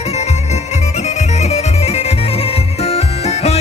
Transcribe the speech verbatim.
(no speech)